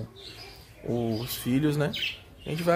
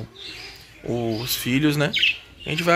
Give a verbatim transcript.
os filhos, né? A gente vai